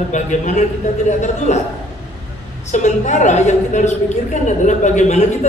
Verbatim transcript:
Bagaimana kita tidak tertular? Sementara yang kita harus pikirkan adalah bagaimana kita